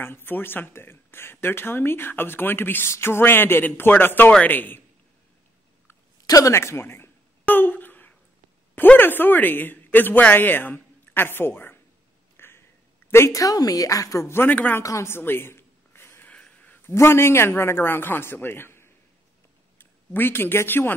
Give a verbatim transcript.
around four something. They're telling me I was going to be stranded in Port Authority till the next morning. So Port Authority is where I am at four. They tell me after running around constantly, running and running around constantly, we can get you on